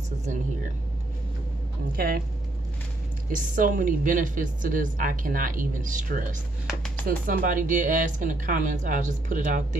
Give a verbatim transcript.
This is in here. Okay. There's so many benefits to this, I cannot even stress. Since somebody did ask in the comments, I'll just put it out there.